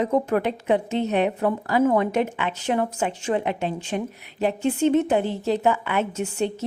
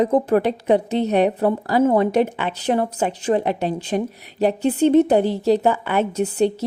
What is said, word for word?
को प्रोटेक्ट करती है from unwanted action of sexual attention या किसी भी तरीके का एक्ट जिससे कि